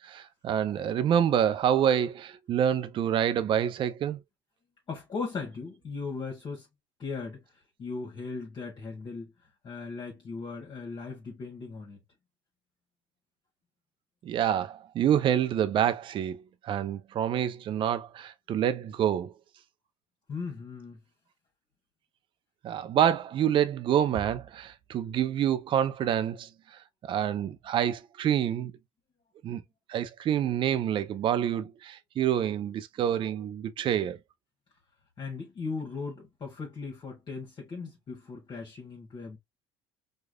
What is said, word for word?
And remember how I learned to ride a bicycle? Of course I do. You were so scared. You held that handle uh, like you were uh, life depending on it. Yeah, you held the back seat and promised not to let go. Hmm. Uh, but you let go, man, to give you confidence. And I screamed, n- I screamed name like a Bollywood heroine discovering betrayal. And you rode perfectly for ten seconds before crashing into a